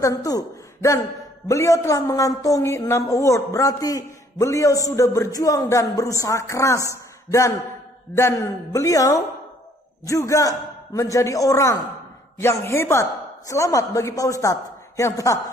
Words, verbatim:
tertentu. Dan beliau telah mengantongi enam award. Berarti beliau sudah berjuang dan berusaha keras. Dan dan beliau juga menjadi orang yang hebat. Selamat bagi Pak Ustadz yang telah